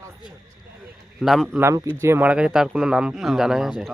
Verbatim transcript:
নাম নাম কি যে মারা গেছে তার কোনো নাম জানা গেছে?